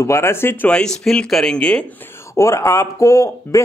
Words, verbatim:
दोबारा से choice fill करेंगे और आपको